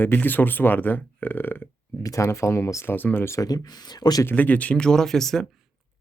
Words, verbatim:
Bilgi sorusu vardı. Eee, bir tane falan olması lazım, öyle söyleyeyim. O şekilde geçeyim. Coğrafyası